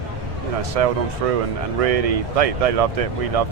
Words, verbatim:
you know, sailed on through, and, and really they, they loved it. We loved